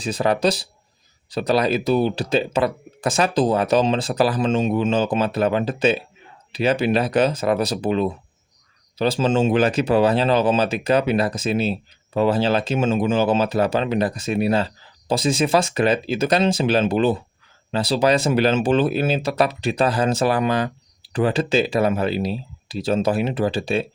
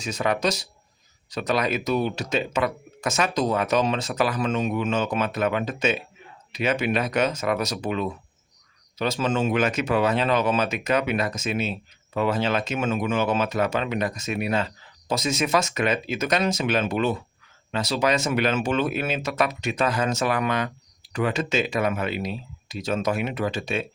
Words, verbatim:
seratus, setelah itu detik per ke satu atau setelah menunggu nol koma delapan detik, dia pindah ke seratus sepuluh. Terus menunggu lagi bawahnya nol koma tiga, pindah ke sini. Bawahnya lagi menunggu nol koma delapan, pindah ke sini. Nah, posisi fast glide itu kan sembilan puluh. Nah, supaya sembilan puluh ini tetap ditahan selama dua detik dalam hal ini, di contoh ini dua detik,